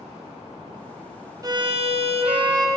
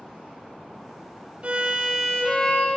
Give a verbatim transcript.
(no speech)